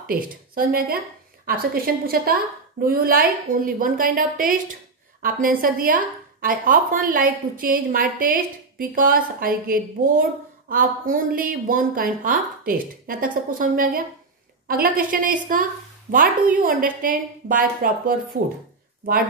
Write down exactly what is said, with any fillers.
Test. समझ में क्या? आपसे क्वेश्चन पूछा था do you like only one kind of test, आपने आंसर दिया I often like to change my test because I get bored of only one kind of test. यहाँ तक सबको समझ में आ गया। अगला क्वेश्चन है इसका, what do you understand by proper food, what